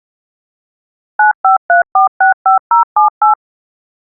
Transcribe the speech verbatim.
(no speech)